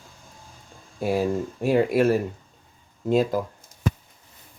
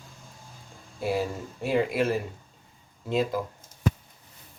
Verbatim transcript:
and here Ellen Nieto.